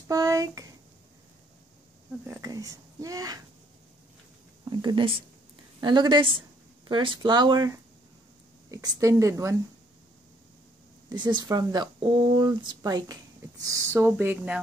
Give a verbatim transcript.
spike. Look at that, guys. Yeah. My goodness. Now look at this. First flower. Extended one. This is from the old spike. It's so big now.